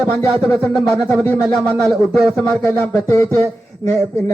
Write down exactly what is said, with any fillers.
പഞ്ചായത്ത് പ്രസിഡന്റും ഭരണസമിതിയും എല്ലാം വന്നാൽ ഉദ്യോഗസ്ഥന്മാർക്കെല്ലാം പ്രത്യേകിച്ച്